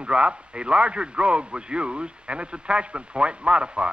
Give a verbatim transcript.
drop, a larger drogue was used and its attachment point modified.